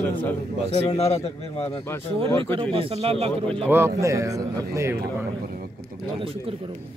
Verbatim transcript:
नारा तकबीर मारना बस और कुछ नहीं। वो अपने अपने शुक्र करो।